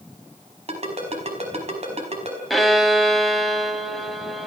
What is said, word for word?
(no speech)